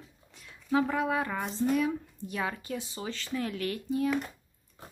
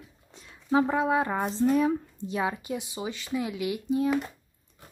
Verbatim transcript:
Набрала разные, яркие, сочные, летние.